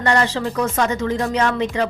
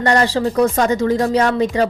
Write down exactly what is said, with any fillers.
નાના શ્રમિકો સાથે ધૂળી રમ્યા. મિત્ર